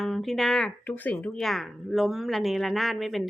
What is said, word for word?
ที่นาศทุกสิ่งทุกอย่างล้มระเนระนาดไม่เป็น